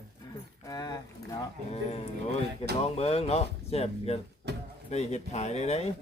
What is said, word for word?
อ่าเนาะโอ้ยก็ลองเบิ่งเนาะแซ่บก็ได้เฮ็ดขายได้เด้